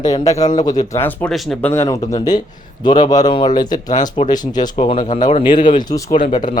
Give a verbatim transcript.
అంటే ఎండాకాలంలో కొద్దిగా ట్రాన్స్పోర్టేషన్ ఇబ్బందిగానే ఉంటుందండి. దూరభారం వాళ్ళు అయితే ట్రాన్స్పోర్టేషన్ చేసుకోకుండా కన్నా కూడా నేరుగా వెళ్ళి చూసుకోవడం బెటర్.